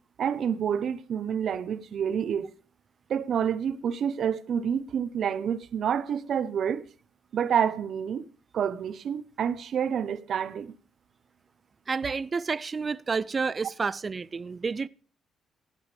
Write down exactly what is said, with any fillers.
and embodied human language really is. Technology pushes us to rethink language not just as words, but as meaning, cognition, and shared understanding. And the intersection with culture is fascinating. Digit